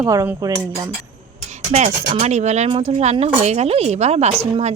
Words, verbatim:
গরম করে নিলাম। ব্যাস আমার এবেলার মতন রান্না হয়ে গেল। এবার বাসন মাজ